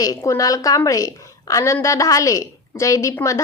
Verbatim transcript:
Kunal Kamble, Ananda Dhale, Jaydeep मधाळे.